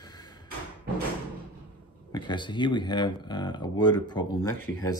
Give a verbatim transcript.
Okay, so here we have uh, a worded problem that actually has